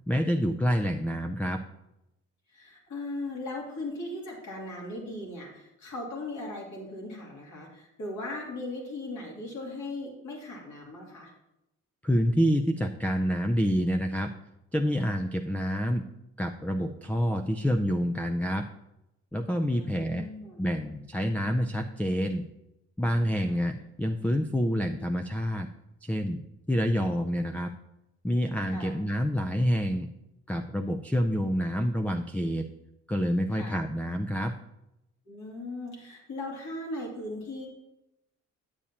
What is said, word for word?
แม้จะอยู่ใกล้แหล่งน้ำครับ เออแล้วพื้นที่ที่จัดการน้ำได้ดีเนี่ยเขาต้องมีอะไรเป็นพื้นฐานนะคะหรือว่ามีวิธีไหนที่ช่วยให้ไม่ขาดน้ำบ้างคะพื้นที่ที่จัดการน้ำดีเนี่ยนะครับจะมีอ่างเก็บน้ำกับระบบท่อที่เชื่อมโยงกันครับแล้วก็มีอืแผนแบ่งมใช้น้ำมาชัดเจนบางแห่งอ่ะยังฟื้นฟูแหล่งธรรมชาติเช่นที่ระยองเนี่ยนะครับมีอ่างค่ะเก็บน้ำหลายแห่งกับระบบเชื่อมโยงน้ำระหว่างเขตก็เลยไม่ค่อยขาดค่ะน้ำครับ อืมแล้วถ้าในพื้นที่